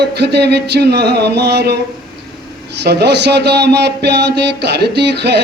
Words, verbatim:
ਅੱਖ ਦੇ ਵਿੱਚ ਨਾ ਮਾਰੋ, ਸਦਾ ਸਦਾ ਮਾਪਿਆਂ ਦੇ ਘਰ ਦੀ ਖੈਰ